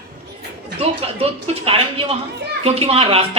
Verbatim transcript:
दो दो कुछ कारण भी है वहाँ, क्योंकि वहाँ रास्ता